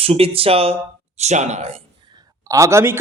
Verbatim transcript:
শুভেচ্ছা জানাই। আগামী